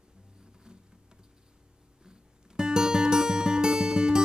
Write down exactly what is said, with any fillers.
(no speech)